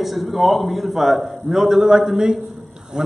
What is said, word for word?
Since we're all gonna be unified, you know what they look like to me?